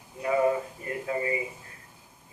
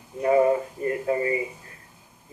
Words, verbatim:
No, yes, I mean,